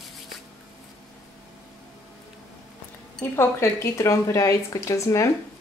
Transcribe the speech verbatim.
I po okradki, którą w raj vezmem,